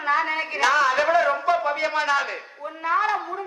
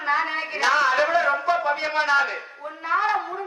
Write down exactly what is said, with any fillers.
நான் நினைக்கிறேன். நான் அதை விட ரொம்ப பவியமான ஆளு. உன்னால முடிஞ்ச